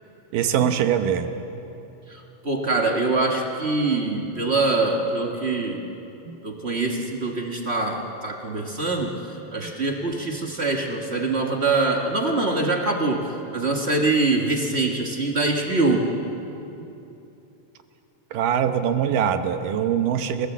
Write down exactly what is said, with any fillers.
Esse eu não cheguei a ver. Pô, cara, eu acho que pela, pelo que eu conheço, assim, pelo que a gente tá, tá conversando, acho que tu ia curtir Succession, uma série nova da. Nova não, né? Já acabou. Mas é uma série recente, assim, da H B O. Cara, eu vou dar uma olhada. Eu não cheguei